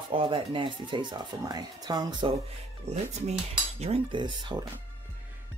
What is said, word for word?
all that nasty taste off of my tongue. So let me drink this. Hold on.